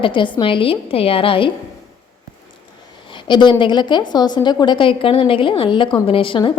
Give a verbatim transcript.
Potato സ്മൈലിയും തയ്യാറായി. ഇത് എന്തെങ്കിലുമൊക്കെ സോസിൻ്റെ കൂടെ കഴിക്കുകയാണെന്നുണ്ടെങ്കിൽ നല്ല കോമ്പിനേഷനാണ്.